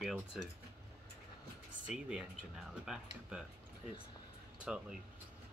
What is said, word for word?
be able to see the engine out of the back, but it's totally